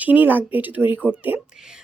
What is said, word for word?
চিনি লাগবে এটা তৈরি করতে।